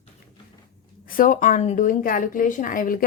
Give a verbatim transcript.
So on doing calculation, I will get